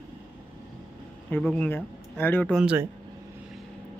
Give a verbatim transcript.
हे बघून घ्या, ॲडिओ टोनचं आहे.